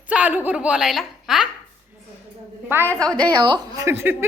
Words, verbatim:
चालू करू बोलायला. हा बाया जाऊ द्या हो.